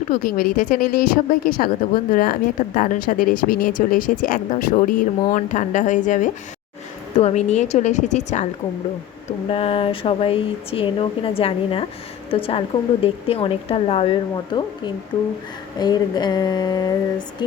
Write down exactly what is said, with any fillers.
Cooking বেরিতে চ্যানেলে সবাইকে স্বাগত। বন্ধুরা, আমি একটা দারুণ স্বাদের রেসিপি নিয়ে চলে এসেছি, একদম শরীর মন ঠান্ডা হয়ে যাবে। তো আমি নিয়ে চলে এসেছি চাল কুমড়ো। তোমরা সবাই চেনো কিনা জানি না। তো চাল কুমড়ো দেখতে অনেকটা লাউয়ের মতো, কিন্তু এর